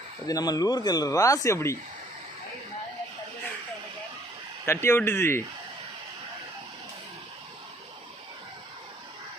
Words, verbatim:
அது நம்ம லூருக்கு ராசி அப்படி தட்டிய விட்டுச்சு.